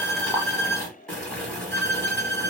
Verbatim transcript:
(no speech)